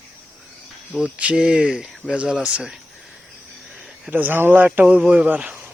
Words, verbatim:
বুঝছি ভেজাল আছে, এটা ঝামেলা একটা হইব এবার।